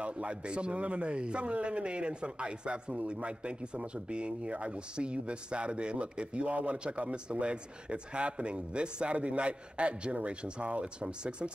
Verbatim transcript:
libations. Some lemonade. Some lemonade and some ice, absolutely. Mike, thank you so much for being here. I will see you this Saturday. And look, if you all want to check out Mister Legs, it's happening this Saturday night at Generations Hall. It's from six until